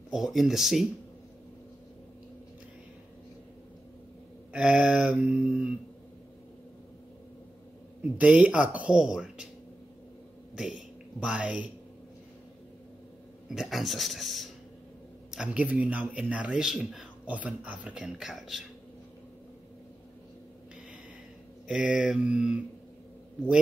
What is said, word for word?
or in the sea. Um, they are called they by the ancestors. I'm giving you now a narration of an African culture. Um,